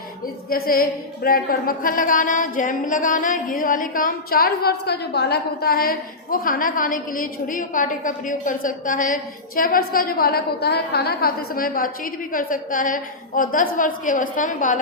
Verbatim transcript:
इस जैसे ब्रेड पर मक्खन लगाना, जैम लगाना, ये वाले काम। चार वर्ष का जो बालक होता है वो खाना खाने के लिए छुरी और कांटे का प्रयोग कर सकता है। छः वर्ष का जो बालक होता है खाना खाते समय बातचीत भी कर सकता है और दस वर्ष की अवस्था में बालक